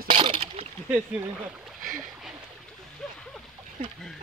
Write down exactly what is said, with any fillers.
This